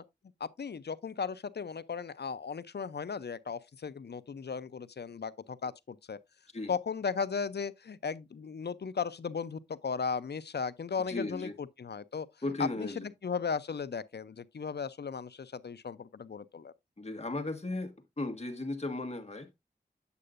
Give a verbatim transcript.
আপনি যখন কারো সাথে মনে করেন আ অনেক সময় হয় না যে একটা অফিসে নতুন জয়েন করেছেন বা কোথাও কাজ করছে। জি, তখন দেখা যায় যে এক নতুন কারো সাথে বন্ধুত্ব করা, মেশা কিন্তু জি, অনেকের জি। জন্যই কঠিন হয়। তো কঠিন আপনি হয়ে সেটা যায়। কিভাবে আসলে দেখেন? যে কিভাবে আসলে মানুষের সাথে এই সম্পর্কটা গড়ে তোলেন? জি, আমার কাছে উম যে জিনিসটা মনে হয়